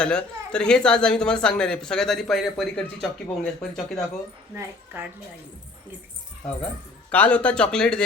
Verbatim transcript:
झालं तर हेच आज आम्ही तुम्हाला सांगणार आहे. सगळ्यात आधी पहिले परीकडची चॉकी पाहून घ्या. परी चॉकी दाखव. नाही काढली आई. हो का? काल होता चॉकलेट